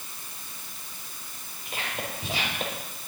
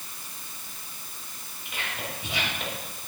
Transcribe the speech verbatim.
Chat, chat.